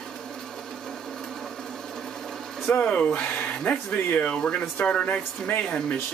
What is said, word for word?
So, next video, we're going to start our next mayhem mission.